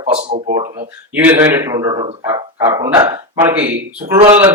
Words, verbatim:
పసుపు పోవటము ఈ విధమైనటువంటి కాకుండా మనకి శుక్రుడు వల్ల